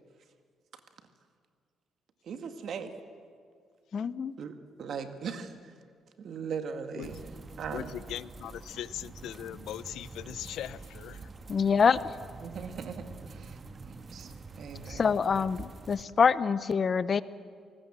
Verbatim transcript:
He's a snake. Mm-hmm. Like, literally. Um, Which again kind of fits into the motif of this chapter. Yep. So um, the Spartans here, they